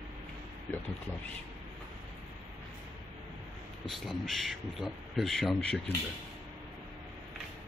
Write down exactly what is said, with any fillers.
Yataklar ıslanmış burada perişan bir şekilde.